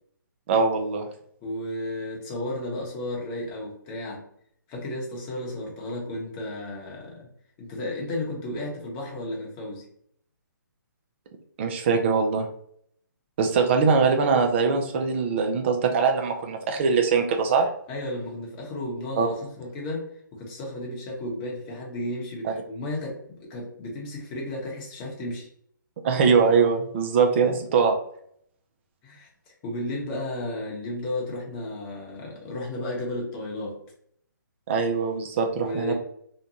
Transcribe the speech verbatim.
اه والله. وتصورنا بقى صور رايقة وبتاع. فاكر يا اسطى الصورة اللي صورتها لك وانت انت انت اللي كنت وقعت في البحر ولا كان فوزي؟ مش فاكر والله. بس غالبا غالبا انا تقريبا الصورة دي اللي انت قصدك عليها لما كنا في اخر اللسان كده، صح؟ ايوه لما كنا في اخره وبنقعد على اه. صخرة كده، وكانت الصخرة دي بتشكوك باين في حد جاي يمشي ب... والمية كانت كانت بتمسك في رجلك هتحس مش عارف تمشي. ايوه ايوه بالظبط كده، بس تقع. وبالليل بقى اليوم دوت رحنا رحنا بقى جبل الطويلات. ايوه بالظبط، رحنا و... هناك.